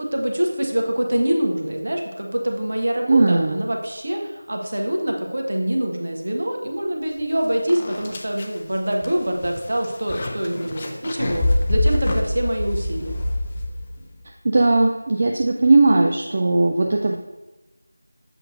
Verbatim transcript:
будто бы чувствую себя какой-то ненужной, знаешь, вот как будто бы моя работа, mm. она вообще абсолютно какое-то ненужное звено, и можно без нее обойтись, потому что ну, бардак был, бардак стал, что, что зачем тогда все мои усилия? Да, я тебя понимаю, что вот это